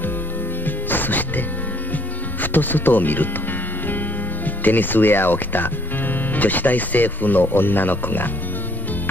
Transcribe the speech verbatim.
そしてふと外を見ると、テニスウェアを着た女子大生風の女の子が